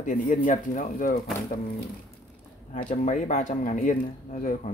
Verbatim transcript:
Tiền yên Nhật thì nó cũng rơi khoảng tầm hai trăm mấy ba trăm ngàn yên, nó rơi khoảng